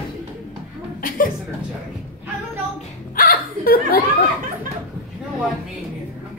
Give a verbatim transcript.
It's energetic. I don't know. You know what? Me neither.